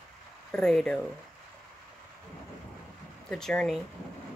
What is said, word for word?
Rado. The journey